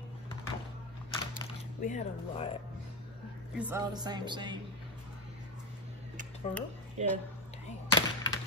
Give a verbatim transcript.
We had a lot. It's all the same scene. For real? Yeah.